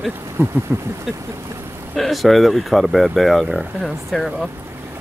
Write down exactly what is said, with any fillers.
Sorry that we caught a bad day out here. That was terrible.